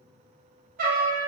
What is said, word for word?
(no speech)